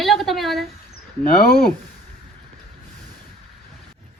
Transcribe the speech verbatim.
લો કે તમે આવા નવ